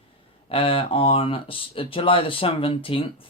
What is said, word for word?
uh, on July the seventeenth,